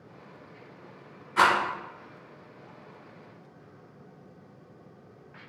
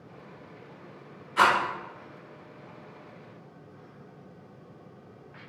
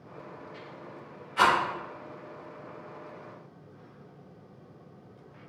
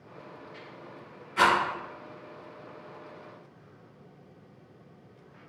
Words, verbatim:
(no speech)